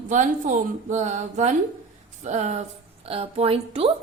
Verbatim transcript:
one form uh, one uh, uh, point two